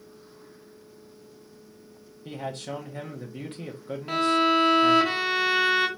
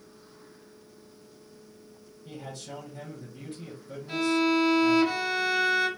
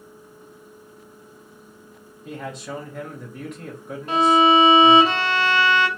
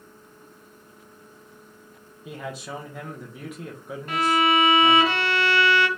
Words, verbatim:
He had shown him the beauty of goodness and